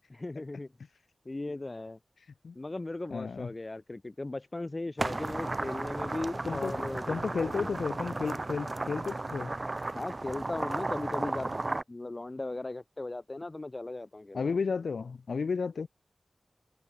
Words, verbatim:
ये तो है। मगर मेरे को बहुत हाँ। शौक है यार क्रिकेट का, बचपन से ही शौक है मेरे को खेलने में भी। तुम तो और तुम तो खेलते ही तो थे, तुम खेल खेल खेलते तो थे। हाँ खेलता हूँ मैं कभी कभी, जब मतलब लौंडे वगैरह इकट्ठे हो जाते हैं ना तो मैं चला जाता हूँ अभी खेलने। भी जाते हो? अभी भी जाते हो?